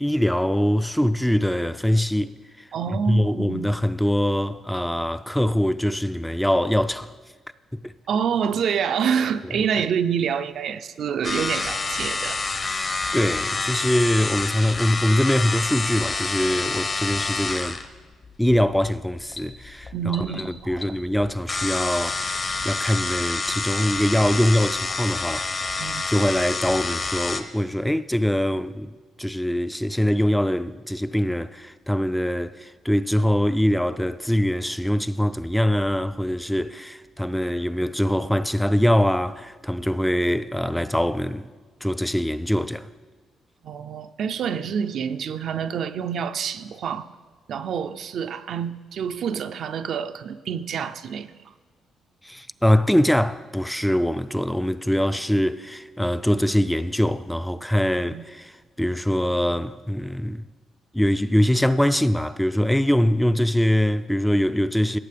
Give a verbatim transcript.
医疗数据的分析，然哦后我们的很多呃客户就是你们药药厂。哦，这样，诶，那你对医疗应该也是有点了解的。对，就是我们常常我们我们这边有很多数据嘛，就是我这边是这个医疗保险公司，然后呢，比如说你们药厂需要要看你们其中一个药用药情况的话，就会来找我们说，问说，哎，这个就是现现在用药的这些病人，他们的对之后医疗的资源使用情况怎么样啊，或者是他们有没有之后换其他的药啊，他们就会呃来找我们做这些研究，这样。哦，哎，所以你是研究他那个用药情况，然后是按就负责他那个可能定价之类的吗？呃，定价不是我们做的，我们主要是呃做这些研究，然后看，比如说，嗯，有一些有一些相关性吧，比如说，哎，用用这些，比如说有有这些。